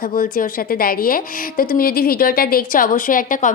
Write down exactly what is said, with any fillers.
বলছি ওর সাথে দাঁড়িয়ে। তো তুমি যদি ভিডিওটা দেখছো অবশ্যই একটা